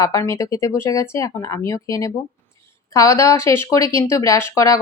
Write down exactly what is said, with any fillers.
পাপার মেয়ে তো খেতে বসে গেছে, এখন আমিও খেয়ে নেব। খাওয়া দাওয়া শেষ করে কিন্তু ব্রাশ করা